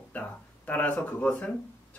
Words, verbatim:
없다. 따라서 그것은